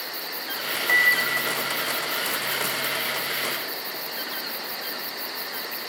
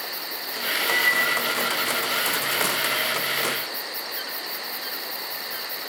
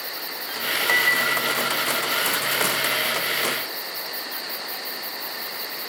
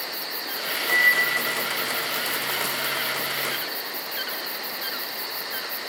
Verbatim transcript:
(no speech)